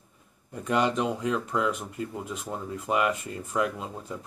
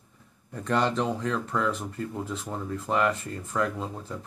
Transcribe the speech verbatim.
And God don't hear prayers when people just want to be flashy and fragrant with their